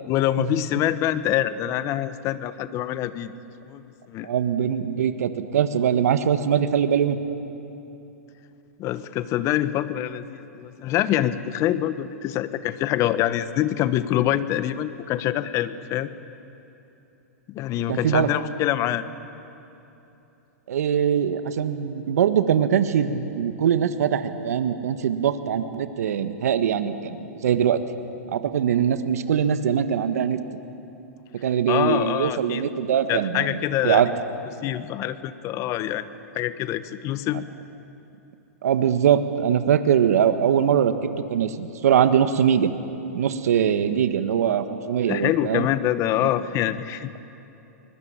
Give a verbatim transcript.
ولو ما فيش سمات بقى أنت قاعد، أنا أنا هاستنى لحد ما أعملها بإيدي، مش مهم السمات. آه، دي دي كانت الكارثة بقى، اللي معاه شوية سماد يخلي باله منه. بس كانت صدقني فترة لذيذة. بس مش عارف يعني، تتخيل برضه النت ساعتها كان في حاجة، يعني النت كان بالكيلوبايت تقريبا وكان شغال حلو، فاهم؟ يعني ما كان في كانش عندنا بركة. مشكلة معاه. إيه، عشان برضه كان ما كانش كل الناس فتحت، فاهم؟ ما كانش الضغط على النت متهيألي يعني كان زي دلوقتي. اعتقد ان الناس، مش كل الناس زمان كان عندها نت، فكان اللي اه بي- اه بيوصل اكيد. للنت ده كانت حاجة كان كده بيعدي. اكسكلوسيف، عارف انت، اه يعني حاجة كده اكسكلوسيف. اه بالظبط، انا فاكر أو- اول مره ركبته كان السرعه عندي نص ميجا، نص جيجا اللي هو ده خمسمية ده، حلو فاهم؟ كمان، ده ده اه يعني